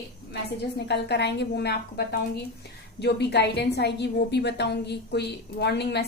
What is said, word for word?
messages निकल कर आएंगे वो मैं आपको बताऊंगी, जो भी गाइडेंस आएगी वो भी बताऊंगी, कोई वार्निंग मैसेज